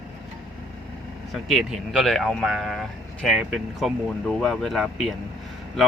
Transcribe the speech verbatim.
สังเกตเห็นก็เลยเอามาแชร์เป็นข้อมูลดูว่าเวลาเปลี่ยนเรา